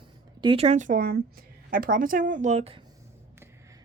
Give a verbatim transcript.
Detransform. I promise I won't look.